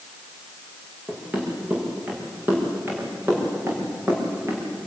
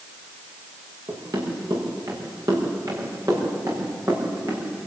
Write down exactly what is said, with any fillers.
(no speech)